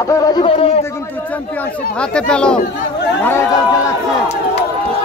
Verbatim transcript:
কিন্তু চ্যাম্পিয়নশিপ হাতে পেল।